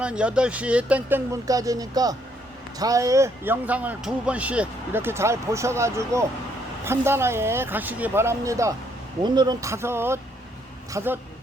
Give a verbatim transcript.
여덟 시 땡땡분까지니까 잘 영상을 두 번씩 이렇게 잘 보셔가지고 판단하에 가시기 바랍니다. 오늘은 다섯 다섯